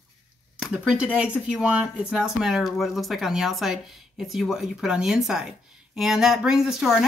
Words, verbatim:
the printed eggs if you want. It's not so matter what it looks like on the outside. It's you what you put on the inside. And that brings us to our next